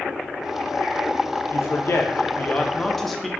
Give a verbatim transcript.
You forget we ought not to speak